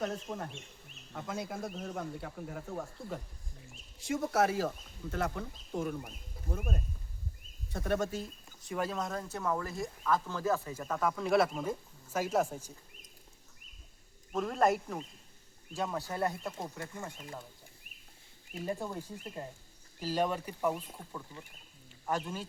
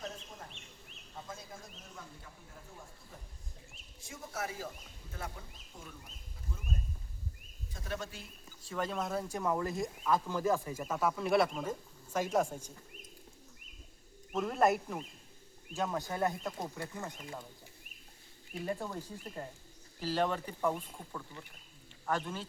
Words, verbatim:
कळस पण आहे. आपण एखादं घर बांधलं की आपण घराचं वास्तू घर शुभ कार्य त्याला आपण तोरण म्हणतो, बरोबर आहे. छत्रपती शिवाजी महाराजांचे मावळे हे आतमध्ये असायचे. आता आपण निघालो आतमध्ये, साईडला असायचे. पूर्वी लाईट नव्हती. ज्या मशाल्या आहेत त्या कोपऱ्यातनी मशाल्या लावायच्या. किल्ल्याचं वैशिष्ट्य काय, किल्ल्यावरती पाऊस खूप पडतो बरं का. अजूनही